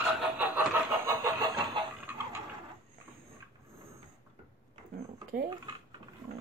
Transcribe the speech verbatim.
Okay.